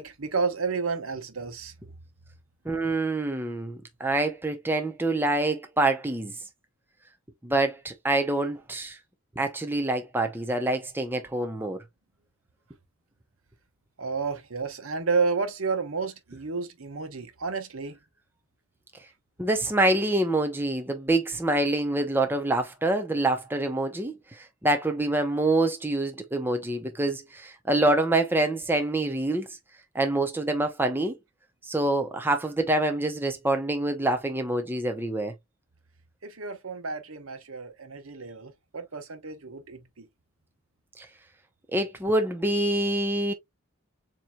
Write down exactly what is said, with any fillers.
because everyone else does. Hmm. I pretend to like parties, but I don't actually like parties. I like staying at home more. Oh, yes. And uh, what's your most used emoji? Honestly, The smiley emoji, the big smiling with lot of laughter, the laughter emoji, that would be my most used emoji because a lot of my friends send me reels and most of them are funny. So half of the time I'm just responding with laughing emojis everywhere. if your phone battery match your energy level, what percentage would it be? It would be